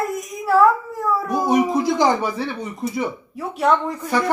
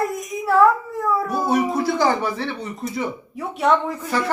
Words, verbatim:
Ay inanmıyorum. Bu uykucu galiba Zeynep, uykucu. Yok ya bu uykucu. Sakar